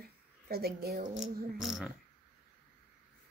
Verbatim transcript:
for the gills. Uh-huh.